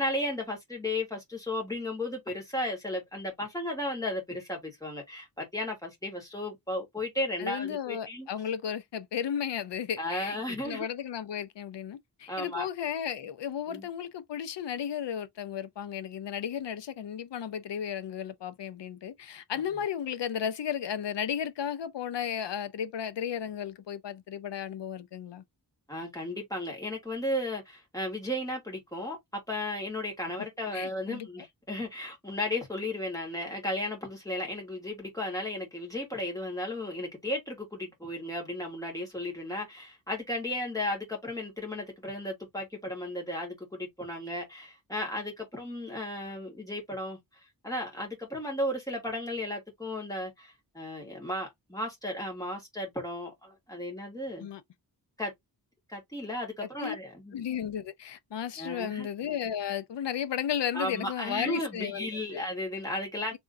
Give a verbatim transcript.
அதனாலேயே அந்த first day, first show அப்படிங்கும்போது பெருசா சில அந்த பசங்க தான் வந்து அத பெருசா பேசுவாங்க. "பாத்தியா நான் ஃபர்ஸ்ட் டே, ஃபர்ஸ்ட் ஷோ போ போயிட்டேன். அது வந்து ரெண்டாவது போயிட்டேன்." அவங்களுக்கு ஒரு பெருமை அது. ஆ. இத்தன படத்துக்கு நான் போயிருக்கேன் அப்படின்னு. இது ஆமா. போக ம். ஒவ்வொருத்தவங்களுக்கு பிடிச்ச நடிகர் ஒருத்தவங்க இருப்பாங்க. எனக்கு இந்த நடிகர் நடிச்சா கண்டிப்பா நான் போய் திரையரங்குகள்ல பார்ப்பேன் அப்படின்ட்டு. அந்த ம். மாரி உங்களுக்கு அந்த ரசிகர் அந்த நடிகருக்காக போன அ திரைப்பட திரையரங்குகளுக்கு போய் பார்த்த திரைப்பட அனுபவம் இருக்குங்களா? ஆ கண்டிப்பாங்க. எனக்கு வந்து அ விஜய்னா பிடிக்கும். அப்ப என்னுடைய கணவர்ட்ட வந்து கண்டிப்பா. முன்னாடியே சொல்லிருவேன் நானு. கல்யாண புதுசுலலாம் எனக்கு விஜய் பிடிக்கும். அதனால எனக்கு விஜய் படம் எது வந்தாலும் எனக்கு தியேட்டருக்கு கூட்டிட்டு போயிருங்க அப்படின்னு நான் முன்னாடியே சொல்லிருவேனா, அதுக்காண்டியே அந்த அதுக்கப்புறம் என் திருமணத்துக்கு பிறகு இந்த துப்பாக்கி படம் வந்தது. அதுக்கு கூட்டிட்டு போனாங்க. அ அதுக்கப்புறம் அ விஜய் படம் அதான் அதுக்கப்புறம் வந்த ஒரு சில படங்கள் எல்லாத்துக்கும் இந்த அ மா மாஸ்டர் அ மாஸ்டர் படம். அது என்னது? ஆமா. கத் கத்தி இல்ல. அதுக்கப்புறம் கத்திலாம் வேற முன்னாடி வந்தது. மாஸ்டர் அ வந்தது. அதுக்கப்புறம் நெறைய படங்கள் வந்தது. ஆமா. எனக்கும் வாரிசு பிகில் வந்தது. அது இதுன்னு அதுக்கெல்லாம்